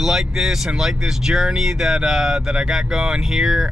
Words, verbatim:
like this and like this journey that uh, that I got going here.